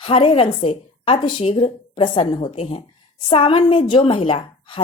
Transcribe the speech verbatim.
हरे रंग से अतिशीघ्र प्रसन्न होते हैं। सावन में जो महिला